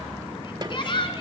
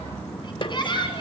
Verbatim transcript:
Get out of here!